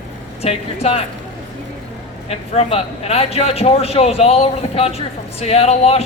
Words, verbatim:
Take your time. And from a, and I judge horse shows all over the country, from Seattle, Washington.